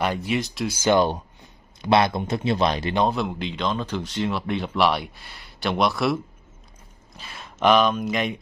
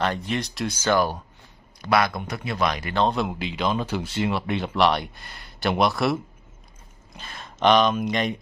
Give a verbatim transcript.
I used to sell. Ba công thức như vậy để nói về một điều đó nó thường xuyên lặp đi lặp lại trong quá khứ. Um, ngày